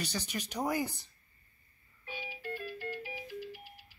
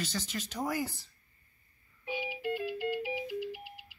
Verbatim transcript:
Your sister's toys.